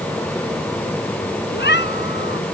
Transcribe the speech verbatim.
(no speech)